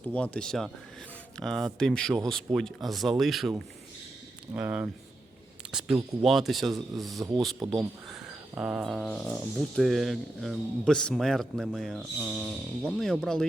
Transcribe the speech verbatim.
Користуватися тим, що Господь залишив, спілкуватися з Господом, бути безсмертними. Вони обрали